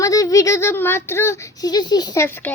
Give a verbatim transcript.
আমাদের ভিডিওতে মাত্র সিক্সটি সিক্স সাবস্ক্রাইব।